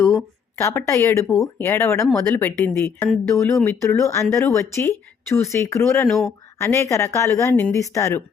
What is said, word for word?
కపట ఏడుపు ఏడవడం మొదలుపెట్టింది. బంధువులు మిత్రులు అందరూ వచ్చి చూసి క్రూరను అనేక రకాలుగా నిందిస్తారు.